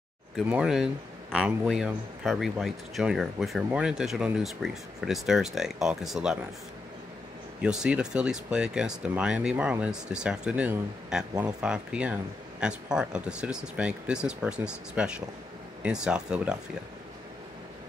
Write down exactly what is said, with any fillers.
Good morning. I'm William Perry White, Junior with your morning digital news brief for this Thursday, August eleventh. You'll see the Phillies play against the Miami Marlins this afternoon at one oh five p m as part of the Citizens Bank Business Persons Special in South Philadelphia.